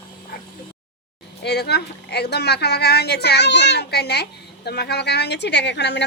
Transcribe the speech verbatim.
এই দেখো একদম মাখা মাখা হয়ে গেছে, আমি ধরলাম কাই নাই তো মাখা মাখা হয়ে গেছে। এটাকে এখন আমি